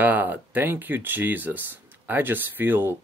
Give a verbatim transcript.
Ah, thank you, Jesus. I just feel